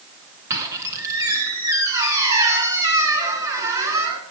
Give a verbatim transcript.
(no speech)